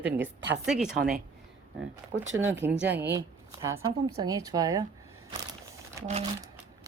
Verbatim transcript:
다 쓰기 전에 고추는 굉장히 다 상품성이 좋아요. 어,